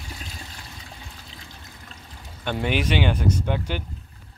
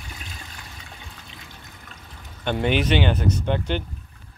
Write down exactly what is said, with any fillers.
Amazing as expected.